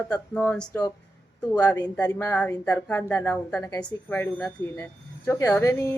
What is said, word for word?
સતત non stop તું આવીને તારી માં આવીને તારું ખાનદાન આવું તને કાંઈ શીખવાડ્યું નથી ને. જોકે હવેની